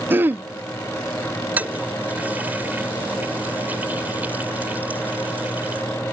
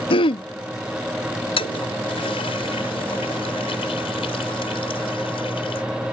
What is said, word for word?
(no speech)